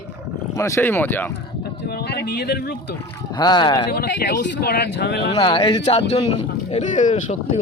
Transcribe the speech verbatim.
মানে সেই মজা। হ্যাঁ না, এই যে চারজন, এটা সত্যি